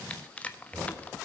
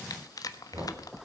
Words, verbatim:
(no speech)